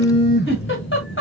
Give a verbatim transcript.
(no speech)